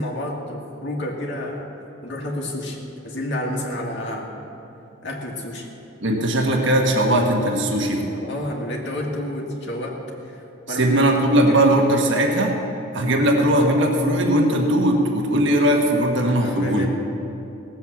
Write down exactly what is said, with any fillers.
مع بعض خروجه كده، نروح ناكل سوشي، عايزين على مثلا على اكلة سوشي. انت شكلك كده اتشوقت انت للسوشي بقى. اه انا انت قلت اتشوقت. سيبني انا اطلب لك بقى الاوردر ساعتها، هجيب لك رو هجيب لك فرويد وانت تدوق وتقول لي ايه رايك في الاوردر اللي انا هطلبه لك.